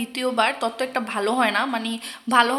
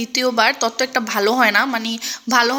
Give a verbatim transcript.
দ্বিতীয়বার তত একটা ভালো হয় না, মানে ভালো